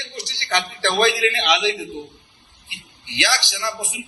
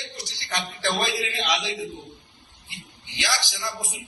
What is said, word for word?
गोष्टीची खात्री तेव्हाही दिली आणि आजही देतो की या क्षणापासून